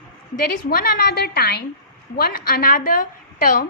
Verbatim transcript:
There is one another time, one another term